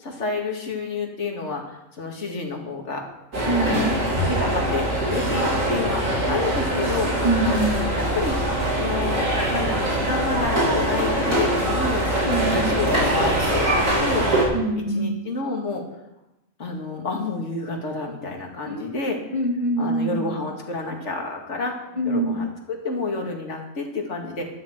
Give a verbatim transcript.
支える収入っていうのは、その主人の方がうん。手が立っている嬉しいっていうのはあるんですけど、あの、やっぱりうん。うん。いちにちのもう、あの、あ、もう夕方だみたいな感じで、うんうんあの、うん。夜ご飯を作らなきゃから、夜ごうん。飯作ってもう夜になってっていう感じで